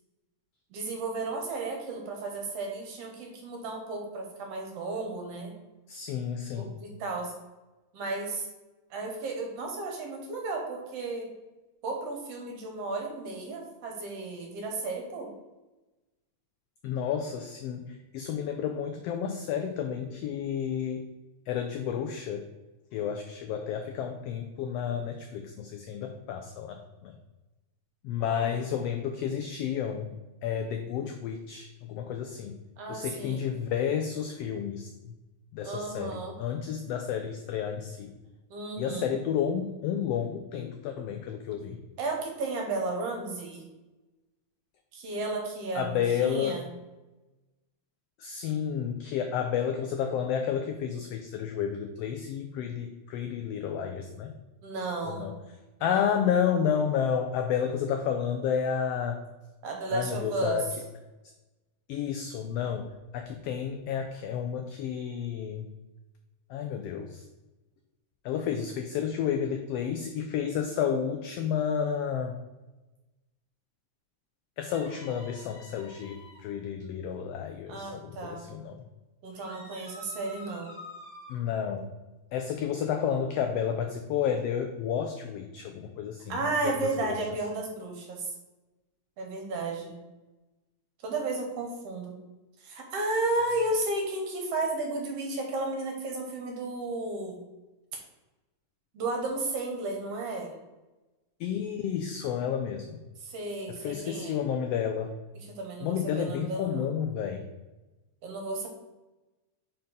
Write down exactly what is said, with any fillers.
Desenvolveram uma série, é aquilo, pra fazer a série, eles tinham que, que mudar um pouco pra ficar mais longo, né? Sim, O- sim. E tal. Mas aí eu fiquei, eu- nossa, eu achei muito legal, porque pô, pra um filme de uma hora e meia fazer virar série, pô. Nossa, sim. Isso me lembra muito. Tem uma série também que era de bruxa, que eu acho que chegou até a ficar um tempo na Netflix. Não sei se ainda passa lá, né? Mas eu lembro que existiam é, The Good Witch, alguma coisa assim. Eu Ah, sei que tem sim. diversos filmes dessa série, Aham. antes da série estrear em si. E a série Uhum. durou um, um longo tempo também, pelo que eu vi. É o que tem a Bella Ramsey, que ela que é a A Bella, bruxinha. sim, que a Bella que você tá falando é aquela que fez Os Feiticeiros de Waverly Place e Pretty, Pretty Little Liars, né? Ou Não, não? Ah, não. não, não, não. A Bella que você tá falando é a. A The Ai, Last meu of Deus, a que. Us. Isso, não. A que tem é, a... é uma que. Ai, meu Deus. Ela fez Os Feiticeiros de Waverly Place e fez essa última. Essa última versão que saiu de Pretty Little Liars, Ah, alguma coisa tá. assim, o nome. Então não conheço a série, não. Não. Essa que você tá falando que a Bella participou é The Worst Witch, alguma coisa assim, a Ah, é pior das verdade, é a pior bruxas. das bruxas. É verdade. Toda vez eu confundo. Ah, eu sei quem que faz The Good Witch, aquela menina que fez um filme do, do Adam Sandler, não é? Isso, ela mesma. Sei, É porque eu sei esqueci quem o é. nome dela. Ixi, eu também O não vou nome saber dela o é nome bem dela, não. comum, velho. Eu não vou saber.